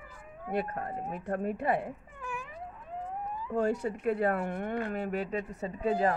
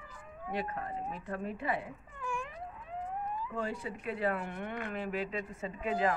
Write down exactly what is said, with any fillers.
ये खा ले, मीठा मीठा है। वो सदके जाऊँ मैं बेटे, तो सदके जाऊँ।